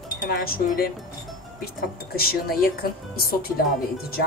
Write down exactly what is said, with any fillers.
Hemen şöyle bir tatlı kaşığına yakın isot ilave edeceğim.